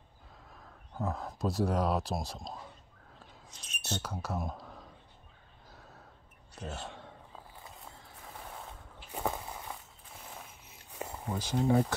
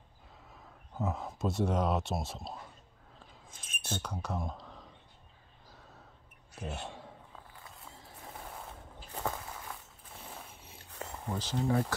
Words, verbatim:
啊，不知道要种什么，再看看了。对啊，我先来看。